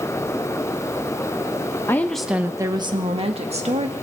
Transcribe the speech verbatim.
I understand that there was some romantic story.